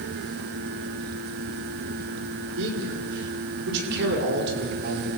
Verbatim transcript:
Would you care at all to make a